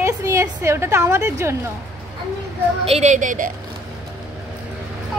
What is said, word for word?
নিয়ে এসছে, ওটা তো আমাদের জন্য। এই রে রে রে